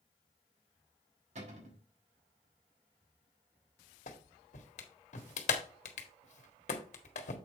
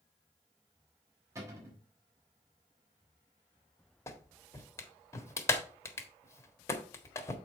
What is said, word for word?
(no speech)